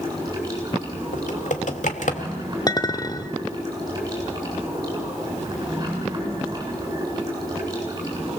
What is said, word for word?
(no speech)